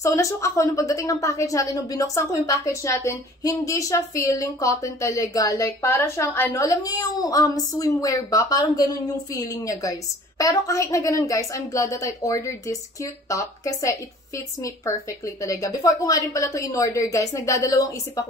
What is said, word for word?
So, nashook ako nung pagdating ng package natin, nung binuksan ko yung package natin, hindi siya feeling cotton talaga. Like, para siyang ano, alam niyo yung um, swimwear ba? Parang ganun yung feeling niya, guys. Pero kahit na ganun, guys, I'm glad that I ordered this cute top kasi it fits me perfectly talaga. Before ko nga rin pala to in-order, guys, nagdadalawang isip ako